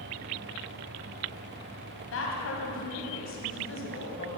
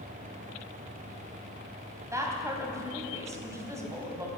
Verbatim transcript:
That part of the community seems visible above